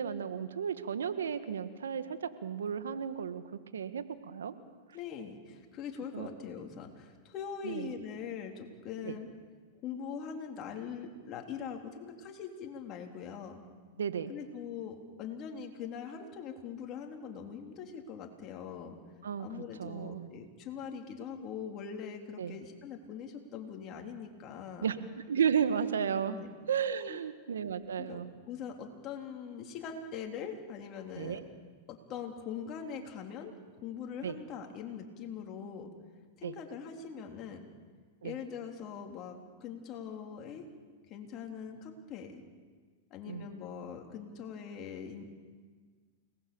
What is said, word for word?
만나고 토요일 저녁에 그냥 차라리 살짝 공부를 하는 걸로 그렇게 해 볼까요? 네. 그게 좋을 것 네. 같아요. 우선 네. 토요일을 쪼끔 네. 공부하는 날라 이라고 생각하시지는 말고요. 네네. 그래도 완전히 그날 하루 종일 공부를 하는 건 너무 힘드실 것 같아요. 아 아무래도 그렇죠. 이 주말이기도 하고 원래 그렇게 네. 시간을 보내셨던 분이 아니니까. 네 네. 맞아요. 네 그러니까 맞아요. 우선 어떤 시간대를 네. 아니면은 어떤 공간에 가면 공부를 네. 한다 이런 느낌으로 네. 생각을 하시면은 네. 예를 들어서 막 근처에 괜찮은 카페 아니면 음. 뭐 근처에 인